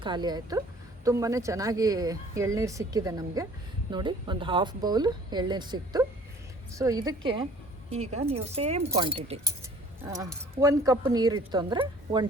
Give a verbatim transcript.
ಖಾಲಿ ಆಯಿತು. ತುಂಬಾ ಚೆನ್ನಾಗಿ ಎಳ್ನೀರು ಸಿಕ್ಕಿದೆ ನಮಗೆ. ನೋಡಿ, ಒಂದು ಹಾಫ್ ಬೌಲ್ ಎಳ್ನೀರು ಸಿಕ್ತು. ಸೊ ಇದಕ್ಕೆ ಈಗ ನೀವು ಸೇಮ್ ಕ್ವಾಂಟಿಟಿ, ಒಂದು ಕಪ್ ನೀರಿತ್ತು ಅಂದರೆ ಒಂದು